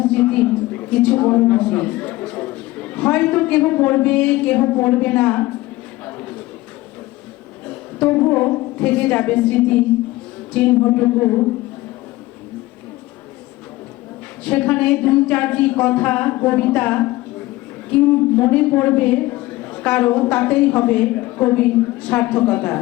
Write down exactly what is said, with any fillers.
কিছু বলবো হয়তো কেহ পড়বে কেহ পড়বে না, তবুও থেকে যাবে স্মৃতি চিহ্নটুকু। সেখানে দুই চারটি কথা কবিতা কি মনে পড়বে কারো, তাতেই হবে কবির সার্থকতা।